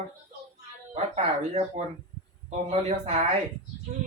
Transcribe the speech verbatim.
วัดป่าวิทยาพลตรงแล้วเลี้ยวซ้าย